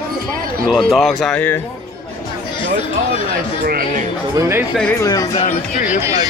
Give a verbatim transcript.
The little dogs out here. No, it's all nice around there. But when they say they live down the street, it's like